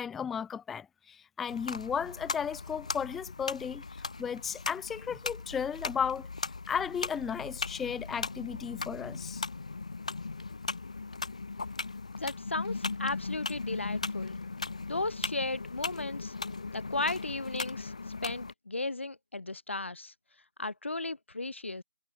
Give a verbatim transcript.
and a marker pen. And he wants a telescope for his birthday, which I'm secretly thrilled about. And it'll be a nice shared activity for us. That sounds absolutely delightful. Those shared moments, the quiet evenings spent gazing at the stars, are truly precious.